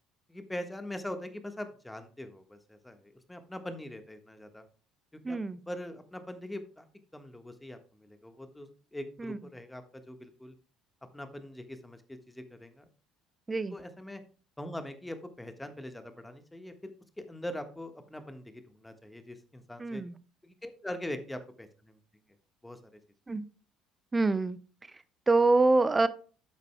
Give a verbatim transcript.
क्योंकि पहचान में ऐसा होता है कि बस आप जानते हो, बस ऐसा है। उसमें अपनापन नहीं रहता इतना ज़्यादा, क्योंकि आप हुँ, पर अपनापन देखिए काफ़ी कम लोगों से ही आपको मिलेगा। वो तो एक ग्रुप हुँ, रहेगा आपका जो बिल्कुल अपनापन देखिए समझ के चीज़ें करेगा। जी। तो ऐसे में कहूँगा मैं कि आपको पहचान पहले ज़्यादा बढ़ानी चाहिए, फिर उसके अंदर आपको अपनापन देखिए ढूँढना चाहिए जिस इंसान से, हुँ, क्योंकि कई प्रकार के व्यक्ति आपको पहचानने में मिलेंगे, बहुत सारे चीज़ें। हुँ, हुँ। तो अ